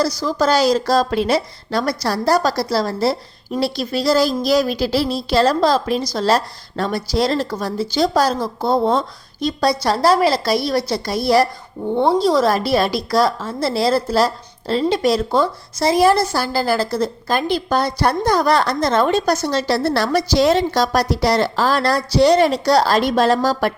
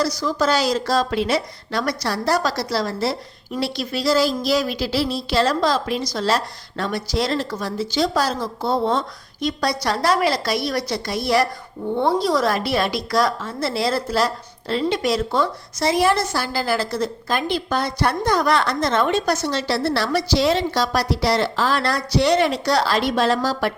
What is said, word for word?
சூப்பராக இருக்கா அப்படின்னு நம்ம சந்தா பக்கத்தில் வந்து இன்னைக்கு ஃபிகரை இங்கேயே விட்டுட்டு நீ கிளம்ப அப்படின்னு சொல்ல நம்ம சேரனுக்கு வந்துச்சு பாருங்க கோவம். இப்போ சந்தா மேலே கை வச்ச கையை ஓங்கி ஒரு அடி அடிக்க அந்த நேரத்தில் ரெண்டு பேருக்கும் சரியான சண்டை நடக்குது. கண்டிப்பாக சந்தாவை அந்த ரவுடி பசங்கள்ட்ட வந்து நம்ம சேரன் காப்பாற்றிட்டாரு. ஆனால் சேரனுக்கு அடிபலமாக பட்டு